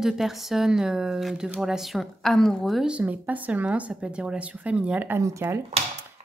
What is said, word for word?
de personnes euh, de vos relations amoureuses, mais pas seulement, ça peut être des relations familiales, amicales.